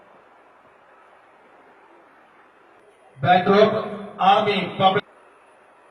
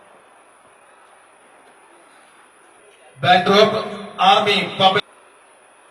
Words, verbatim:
Backdrop Army Public